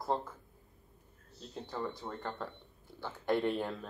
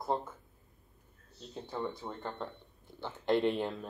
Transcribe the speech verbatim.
clock. You can tell it to wake up at like eight A M